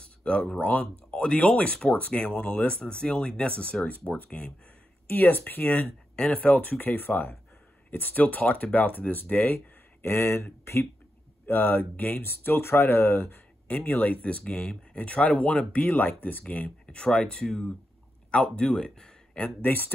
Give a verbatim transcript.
uh, on the only sports game on the list, and it's the only necessary sports game. E S P N N F L two K five. It's still talked about to this day, and pe uh, games still try to emulate this game and try to want to be like this game and try to outdo it. And they still